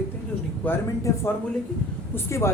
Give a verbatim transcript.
देखते हैं जो रिक्वायरमेंट है फार्मूले की, उसके बाद